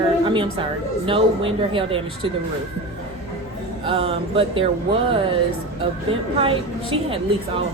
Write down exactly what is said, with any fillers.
I mean, I'm sorry, no wind or hail damage to the roof. Um, but there was a vent pipe. She had leaks all